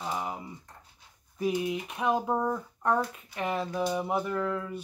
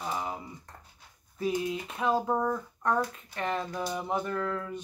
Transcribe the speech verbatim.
um, the Caliber arc and the Mother's